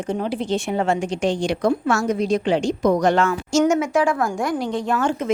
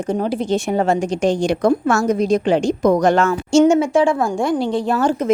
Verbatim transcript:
நோட்டிஃபிகேஷனில் வந்துக்கிட்டே இருக்கும். வாங்க வீடியோக்குள்ளடி போகலாம். இந்த மெத்தடை வந்து நீங்கள் யாருக்கு